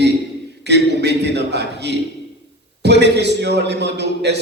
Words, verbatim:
que vous mettez dans le papier. Première question, les mandos, est-ce